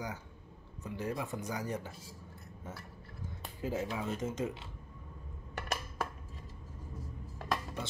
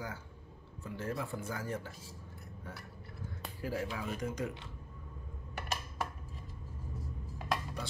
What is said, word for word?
ra phần đế và phần da nhiệt này. Đấy. Khi đẩy vào thì tương tự ta